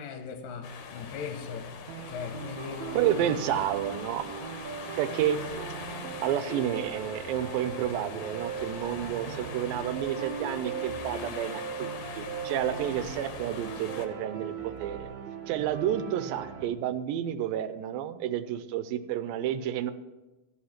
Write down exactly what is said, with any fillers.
mese fa, non penso. Cioè, poi io pensavo, no? Perché alla fine è un po' improbabile, no? Che il mondo sia governato a bambini di sette anni e che vada bene a tutti. Cioè alla fine che serve l'adulto che vuole prendere il potere. Cioè l'adulto sa che i bambini governano, ed è giusto così per una legge che non